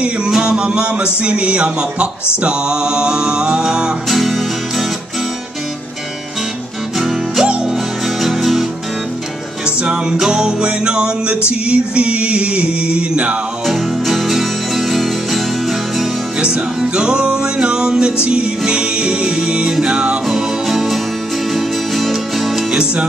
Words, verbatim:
Mama, mama, see me, I'm a pop star. Woo! Yes, I'm going on the T V now. Yes, I'm going on the T V now. Yes, I'm